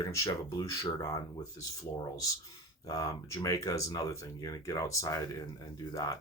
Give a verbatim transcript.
should have a blue shirt on with his florals. Um, Jamaica is another thing. You're going to get outside and, and do that.